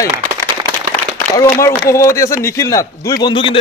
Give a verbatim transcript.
আৰু আমাৰ উপসভাপতি আছে নিখিল নাথ দুই বন্ধু কিন্তু